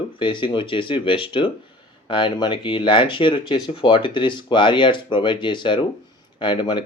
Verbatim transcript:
Facing వచ్చేసి west. And మనకి land share వచ్చేసి forty three square yards provide చేశారు. అండ్ మనకి